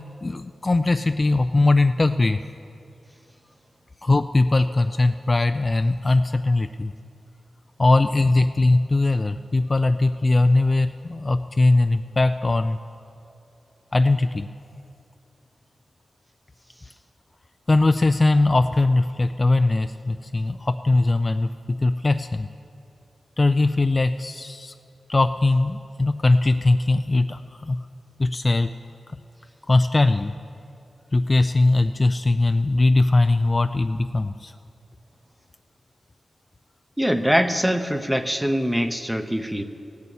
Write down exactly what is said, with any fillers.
complexity of modern Turkey. Hope, people, consent, pride, and uncertainty all exactly together. People are deeply unaware of change and impact on identity. Conversation often reflect awareness, mixing optimism and with reflection. Turkey feels like s- talking, you know, country thinking it itself constantly, requesting, adjusting, and redefining what it becomes. Yeah, that self reflection makes Turkey feel